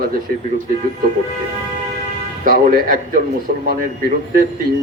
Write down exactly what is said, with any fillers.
বাংলাদেশের বিরুদ্ধে যুদ্ধ করতে, তাহলে একজন মুসলমানের বিরুদ্ধে তিন